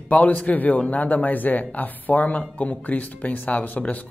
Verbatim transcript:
Paulo escreveu, nada mais é a forma como Cristo pensava sobre as coisas.